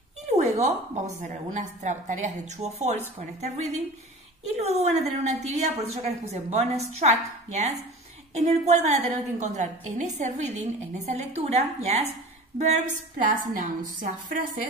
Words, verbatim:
Y luego vamos a hacer algunas tareas de true o false con este reading. Y luego van a tener una actividad, por eso yo acá les puse bonus track, yes, en el cual van a tener que encontrar en ese reading, en esa lectura, yes, verbs plus nouns, o sea, frases